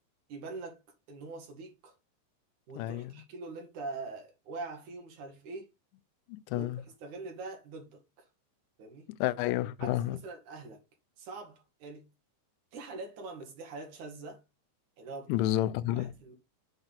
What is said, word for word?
يبان لك ان هو صديق، وتروح ايوه. تحكي له اللي انت واقع فيه ومش عارف ايه، ويبدأ تمام. يستغل ده ضدك. فاهمني؟ ايوه عكس فاهم. مثلا اهلك صعب يعني. دي حالات طبعا، بس دي حالات شاذة، اللي هو بتبقى بالظبط. قاعد في البيت.